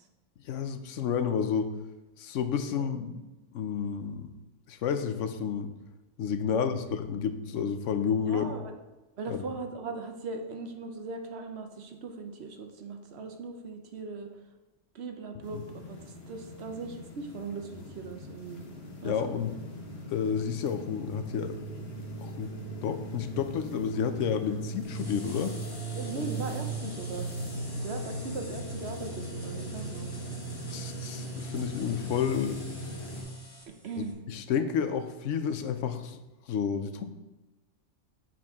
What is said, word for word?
Ja, es ist ein bisschen random, also es ist so ein bisschen, mh, ich weiß nicht, was für ein Signal es Leuten gibt, so, also vor allem jungen Ja, Leuten. weil, weil davor Ähm, hat, hat, hat sie ja eigentlich immer so sehr klar gemacht, sie steht nur für den Tierschutz, sie macht das alles nur für die Tiere, bliblablub, aber das, das, da sehe ich jetzt nicht, warum das für die Tiere ist irgendwie. ja, Weißt du? und äh, sie ist ja auch ein, hat ja auch einen Dok nicht Doktortitel, aber sie hat ja Medizin studiert, oder? Ja, nee, die war Ärztin sogar. Sie hat aktiv als Ärztin gearbeitet sogar im Krankenhaus. Das, das finde ich irgendwie voll. Also ich denke auch viel ist einfach so, die tut